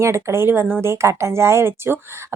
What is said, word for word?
അടുക്കളയിൽ വന്നു. ഇതേ കട്ടൻ ചായ വെച്ചു.